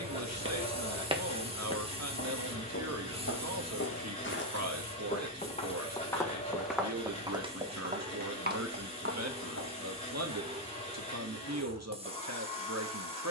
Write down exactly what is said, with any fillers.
English station at home, our Continental Interior was also chiefly prized for its forest estate, which yielded rich returns for the merchant adventurers of London upon the heels of the tax-breaking trade.